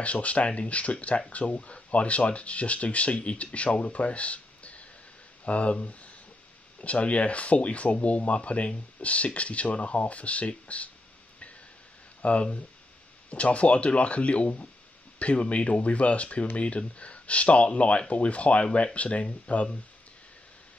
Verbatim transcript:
or standing strict axle, I decided to just do seated shoulder press. Um, so yeah, forty for a warm up and then sixty-two and a half for six. Um, so I thought I'd do like a little pyramid or reverse pyramid and start light but with higher reps, and then um,